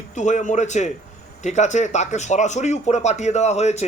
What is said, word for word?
মৃত্যু হয়ে মরেছে, ঠিক আছে, তাকে সরাসরি উপরে পাঠিয়ে দেওয়া হয়েছে।